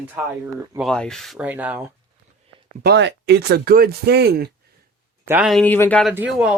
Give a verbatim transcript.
entire life right now. But it's a good thing that I ain't even got to deal with all